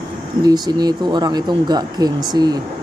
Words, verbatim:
Di sini itu orang itu nggak gengsi.